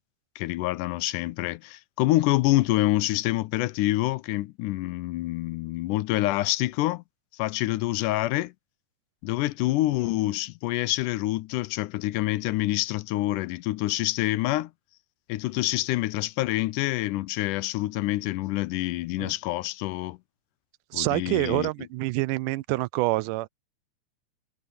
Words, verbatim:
che riguardano sempre. Comunque Ubuntu è un sistema operativo che mh, molto elastico, facile da usare, dove tu puoi essere root, cioè praticamente amministratore di tutto il sistema, e tutto il sistema è trasparente e non c'è assolutamente nulla di, di nascosto. Sai di... che ora mi viene in mente una cosa.